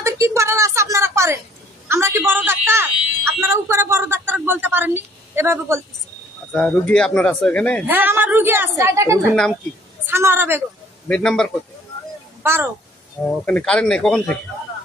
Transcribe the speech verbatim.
কি করার আছে আপনারা করেন, আমরা কি বড় ডাক্তার? আপনারা উপরে বড় ডাক্তার বলতে পারেননি, এভাবে বলতেছে। আচ্ছা, রোগী আপনার আছে এখানে? হ্যাঁ, আমার রোগী আছে। রোগীর নাম কি? সানোয়ারা বেগম। বেড নাম্বার কত? বারো। ওখানে কারেন্ট নেই কখন থেকে?